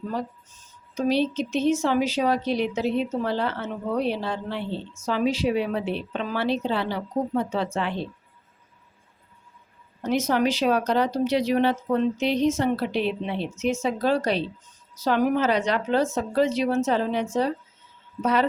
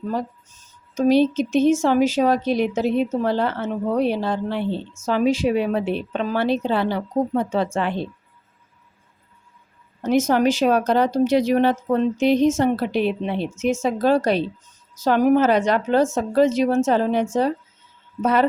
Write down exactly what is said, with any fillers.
मग तुम्ही कितीही स्वामी सेवा केली तरीही तुम्हाला अनुभव येणार नाही. स्वामी सेवेमध्ये प्रामाणिक राहणं खूप महत्त्वाचं आहे. आणि स्वामी सेवा करा, तुमच्या जीवनात कोणतेही संकटे येत नाहीत. हे सगळं काही स्वामी महाराज आपलं सगळं जीवन चालवण्याचं भार